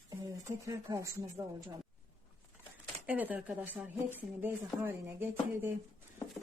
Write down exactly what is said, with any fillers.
e, tekrar karşınızda olacağım. Evet arkadaşlar, hepsini bez haline getirdim.